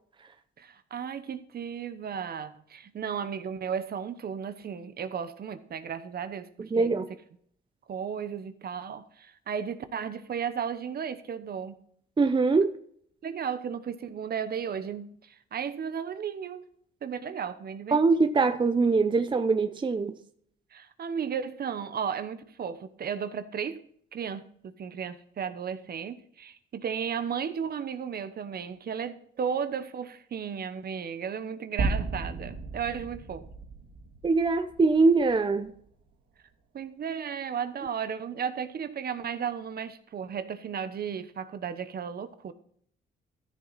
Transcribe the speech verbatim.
Ai, que diva! Não, amigo, o meu é só um turno, assim, eu gosto muito, né? Graças a Deus, porque aí Legal. você faz coisas e tal. Aí de tarde foi as aulas de inglês que eu dou. Uhum. Legal, que eu não fui segunda, aí eu dei hoje. Aí esse meus aluninhos. Foi bem legal, foi bem Como que tá divertido. com os meninos? Eles são bonitinhos? Amigas, são, ó, é muito fofo. Eu dou pra três crianças, assim, crianças e adolescentes. E tem a mãe de um amigo meu também, que ela é toda fofinha, amiga. Ela é muito engraçada. Eu acho muito fofo. Que gracinha. Pois é, eu adoro. Eu até queria pegar mais aluno, mas, tipo, reta final de faculdade é aquela loucura.